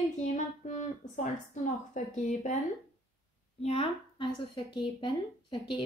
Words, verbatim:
Jemanden sollst du noch vergeben. Ja, also vergeben, vergeben.